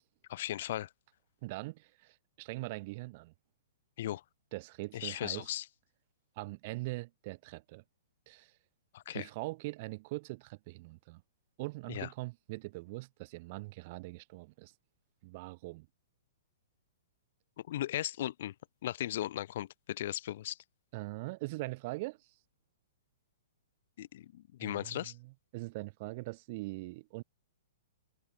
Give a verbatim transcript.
Auf jeden Fall. Dann streng mal dein Gehirn an. Jo, Das ich Rätsel heißt versuch's. Am Ende der Treppe. Die Okay. Frau geht eine kurze Treppe hinunter. Unten Ja. angekommen wird ihr bewusst, dass ihr Mann gerade gestorben ist. Warum? Nur erst unten, nachdem sie unten ankommt, wird dir das bewusst. Äh, ist es eine Frage? Wie meinst du das? Äh, ist es eine Frage, dass sie